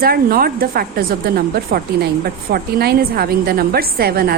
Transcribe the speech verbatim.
are not the factors of the number forty-nine, but forty-nine is having the number seven as